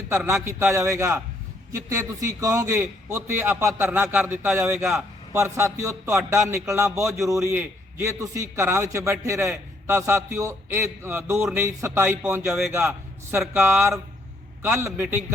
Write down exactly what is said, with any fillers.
ਧਰਨਾ ਕੀਤਾ ਜਾਵੇਗਾ। ਜਿੱਥੇ ਤੁਸੀਂ ਕਹੋਗੇ ਉੱਥੇ ਆਪਾਂ ਧਰਨਾ ਕਰ ਦਿੱਤਾ ਜਾਵੇਗਾ। ਪਰ ਸਾਥੀਓ ਤੁਹਾਡਾ ਨਿਕਲਣਾ ਬਹੁਤ ਜ਼ਰੂਰੀ ਹੈ। ਜੇ ਤੁਸੀਂ ਘਰਾਂ ਵਿੱਚ ਬੈਠੇ ਰਹੇ ਤਾਂ ਸਾਥੀਓ ਇਹ ਦੂਰ ਨਹੀਂ ਸਤਾਈ ਪਹੁੰਚ ਜਾਵੇਗਾ। ਸਰਕਾਰ ਕੱਲ ਮੀਟਿੰਗ